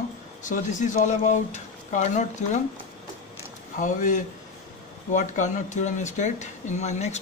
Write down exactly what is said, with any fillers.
So this is all about Carnot theorem, how we what Carnot theorem is stated. In my next